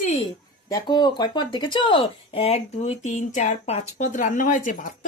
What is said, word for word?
দেখো কয় পদ দেখেছো, এক দুই তিন চার পাঁচ পদ রান্না হয়েছে। ভাত